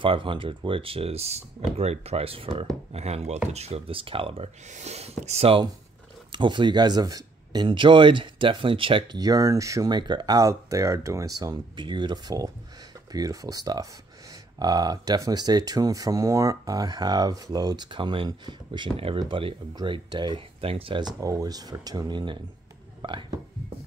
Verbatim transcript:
five hundred, which is a great price for a hand welted shoe of this caliber. So hopefully you guys have enjoyed. Definitely check Yearn Shoemaker out. They are doing some beautiful, beautiful stuff. Uh, definitely stay tuned for more. I have loads coming. Wishing everybody a great day. Thanks as always for tuning in. Bye.